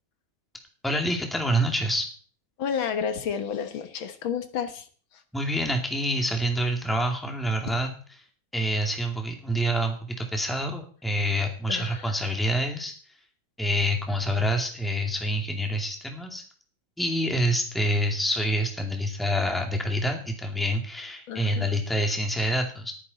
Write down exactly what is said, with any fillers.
Hola Liz, ¿qué tal? Buenas noches. Hola, Graciela, buenas noches. ¿Cómo estás? Muy bien, aquí saliendo del trabajo, la verdad, eh, ha sido un poqui- un día un poquito pesado, eh, muchas Ah, responsabilidades. Eh, como sabrás, eh, soy ingeniero de sistemas y este, soy este analista de calidad y también eh, ajá. analista de ciencia de datos.